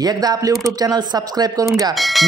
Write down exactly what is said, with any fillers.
एकदा आपले YouTube channel subscribe करून घ्या.